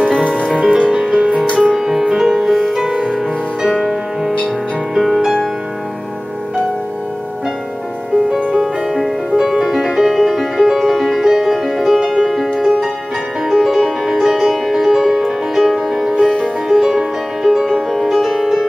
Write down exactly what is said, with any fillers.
(no speech)